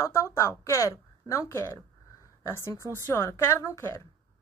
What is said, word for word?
tal, tal, tal. Quero, não quero. É assim que funciona. Quero, não quero.